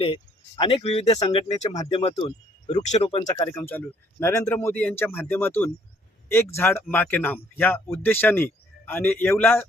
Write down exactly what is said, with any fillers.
आपटे अनेक विविध संघटनेच्या माध्यमातून वृक्षरोपणचा कार्यक्रम चालू आहे। नरेंद्र मोदी यांच्या माध्यमातून एक झाड माँ के नाम ह्या उद्देशाने आणि येवला